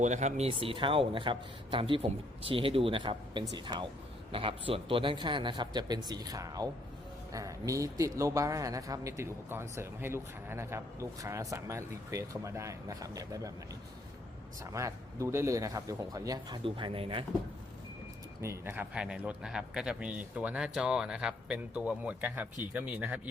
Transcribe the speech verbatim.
นะครับมีสีเทานะครับตามที่ผมชี้ให้ดูนะครับเป็นสีเทานะครับส่วนตัวด้านข้างนะครับจะเป็นสีขาวอ่ามีติดโลบาร์นะครับมีติดอุปกรณ์เสริมให้ลูกค้านะครับลูกค้าสามารถรีเควสเข้ามาได้นะครับอยากได้แบบไหนสามารถดูได้เลยนะครับเดี๋ยวผมขออนุญาตพาดูภายในนะนี่นะครับภายในรถนะครับก็จะมีตัวหน้าจอนะครับเป็นตัวโหมดการขับขี่ก็มีนะครับ